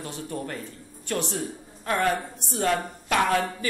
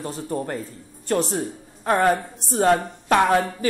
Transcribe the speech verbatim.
都是多倍体，就是二 n、四 n、八 n、六。